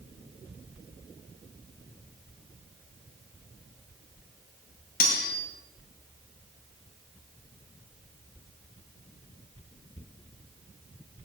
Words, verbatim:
(no speech)